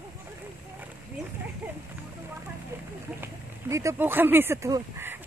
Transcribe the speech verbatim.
Dito po kami sa